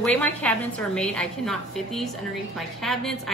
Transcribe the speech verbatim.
The way my cabinets are made, I cannot fit these underneath my cabinets. I